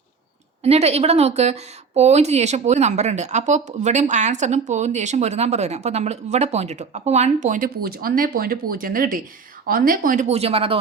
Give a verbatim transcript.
എന്നിട്ട് ഇവിടെ നോക്ക്, പോയിന്റിന് ശേഷം ഒരു നമ്പർ ഉണ്ട്. അപ്പോൾ ഇവിടെയും ആൻസറിനും പോയിന്റിന് ശേഷം ഒരു നമ്പർ വരും. അപ്പോൾ നമ്മൾ ഇവിടെ പോയിന്റ് ഇട്ടു. അപ്പോൾ വൺ പോയിന്റ് പൂജ്യം ഒന്നേ പോയിന്റ് പൂജ്യം എന്ന് കിട്ടി. ഒന്നേ പോയിന്റ് പൂജ്യം പറഞ്ഞത്